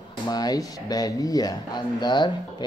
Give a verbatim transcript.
mais Belia अंदर